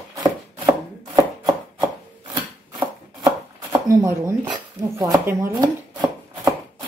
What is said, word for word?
Nu mărunt, nu foarte mărunt.